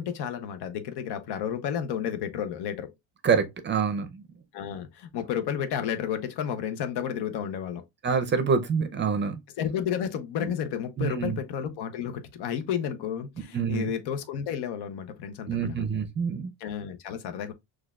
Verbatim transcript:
ఉంటే చాలన్నమాట. దగ్గర దగ్గర అప్పుడు అరవై రూపాయలో ఎంతో ఉండేది పెట్రోల్ లీటరు. కరెక్ట్. అవును. ఆ! ముప్పై రూపాయలు పెట్టి అర లీటర్ కొట్టించుకొని మా ఫ్రెండ్స్ అంతా కూడా తిరుగుతా ఉండేవాళ్ళం. ఆ! సరిపోతుంది. అవును. సరిపోద్ది కదా! శుభ్రంగా సరిపోయేది. ముప్పై రూపాయలు హ్మ్. పెట్రోల్ బాటిల్‌లో కొట్టించుకో అయిపోయిందనుకో హ్మ్. ఇది తోసుకుంటా ఎళ్ళేవాళ్ళం అన్నమాట ఫ్రెండ్స్ అంతా కూడాను. హుహుహుహు. ఆ! చాలా సరదాగా